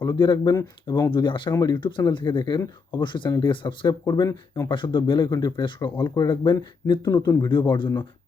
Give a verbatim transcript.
Follow দিয়ে রাখবেন এবং যদি আশা আমার ইউটিউব চ্যানেল থেকে দেখেন অবশ্যই চ্যানেলটিকে সাবস্ক্রাইব করবেন এবং পাশে বেল আইকনটি প্রেস করে অল করে রাখবেন নিত্য নতুন ভিডিও পাওয়ার জন্য।